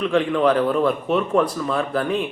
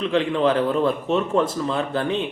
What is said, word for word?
కలిగిన వారెవరో వారు కోరుకోవాల్సిన మార్గాన్ని